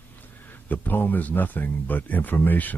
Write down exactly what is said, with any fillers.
The poem is nothing but information.